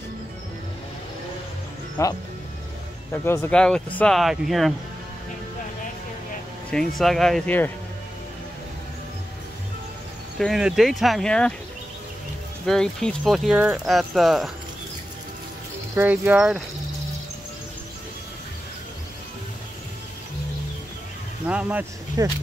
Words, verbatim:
Up. There goes the guy with the saw. I can hear him. Chainsaw guy is here. During the daytime here, very peaceful here at the graveyard. Not much here.